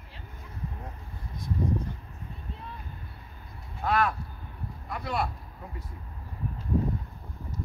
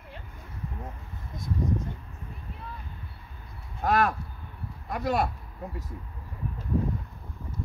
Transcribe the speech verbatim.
Ah, apri lá, com piscina.